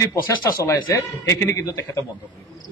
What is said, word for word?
প্ৰচেষ্টা চলাই আছে সেইখিনি কিন্তু তেখেতে বন্ধ কৰিব।